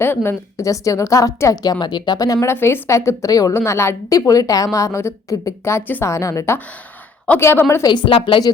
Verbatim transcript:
ഇട്ട് ജസ്റ്റ് ഒന്ന് കറക്റ്റ് ആക്കിയാൽ മതി കേട്ടോ. അപ്പോൾ നമ്മുടെ ഫേസ് പാക്ക് ഇത്രയേ ഉള്ളൂ. നല്ല അടിപൊളി ടാൻ മാറുന്ന ഒരു കിടുക്കാച്ചി സാധനമാണ് കേട്ടോ. ഓക്കെ, അപ്പോൾ നമ്മൾ ഫേസിൽ അപ്ലൈ ചെയ്ത്